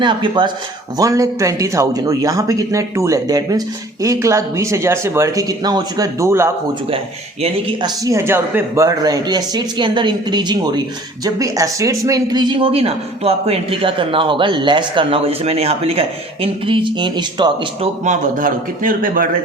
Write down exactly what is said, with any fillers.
आपके पास one lakh twenty thousand और यहाँ पे कितना है टू लाख, दैट मीन्स एक लाख बीस हजार से बढ़ के कितना हो चुका है दो लाख हो चुका है, यानी कि अस्सी हजार रुपये बढ़ रहे हैं। तो एसेट्स के अंदर इंक्रीजिंग हो रही है। जब भी एसेट्स में इंक्रीजिंग होगी ना तो आपको एंट्री क्या करना होगा, लेस करना होगा। जैसे मैंने यहाँ पे लिखा है इंक्रीज इन स्टॉक, स्टॉक में बढ़ाओ, कितने रुपए बढ़ रहे